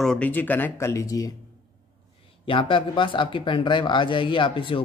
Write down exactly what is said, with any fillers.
OTG connect कर लीजिए। यहाँ पे आपके पास आपकी पेन ड्राइव आ जाएगी। आप इसे